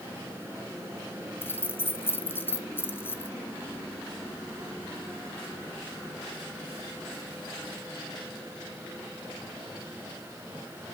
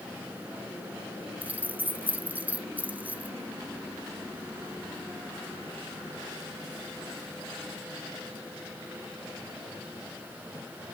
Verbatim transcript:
(no speech)